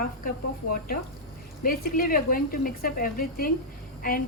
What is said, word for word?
half cup of water. Basically we are going to mix up everything and